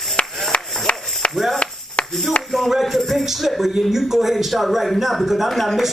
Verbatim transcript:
Well, if you do, we're going to write your pink slip. Well, you, you go ahead and start writing now because I'm not missing.